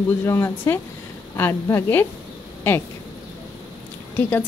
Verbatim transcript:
সবুজ রং আছে আট ভাগের এক। ঠিক আছে।